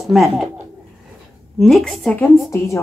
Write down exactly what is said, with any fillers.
investment. Next second stage